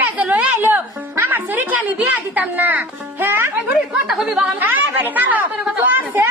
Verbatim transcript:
লই আইলো আমার শরীর খালি বিয়া দিতাম না হ্যাঁ কথা কবি বাবা